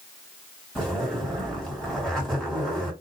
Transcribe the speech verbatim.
(no speech)